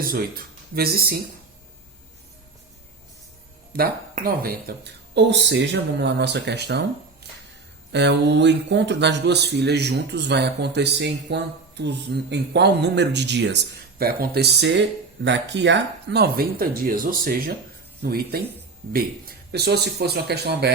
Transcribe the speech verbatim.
dezoito vezes cinco dá noventa. Ou seja, vamos lá, nossa questão. É, o encontro das duas filhas juntos vai acontecer em, quantos, em qual número de dias? Vai acontecer daqui a noventa dias, ou seja, no item B. Pessoal, se fosse uma questão aberta,